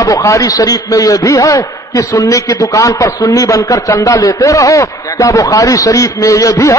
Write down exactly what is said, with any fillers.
बुखारी शरीफ में यह भी है कि सुन्नी की दुकान पर सुन्नी बनकर चंदा लेते रहो? क्या बुखारी शरीफ में यह भी है